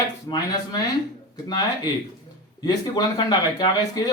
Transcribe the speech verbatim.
x minus में कितना है एक, ये इसके गुणनखंड आ गए, क्या आ गए इसके